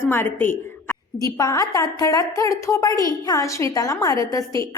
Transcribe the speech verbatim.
मारते. दीपा आता थडाथड थोबाडी ह्या श्वेताला मारत असते